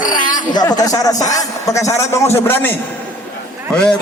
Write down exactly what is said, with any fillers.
Enggak pakai syarat, pakai syarat bang, saya berani.